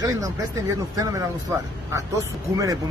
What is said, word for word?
Želim da vam predstavim jednu fenomenalnu stvar, a to su gumene bombe.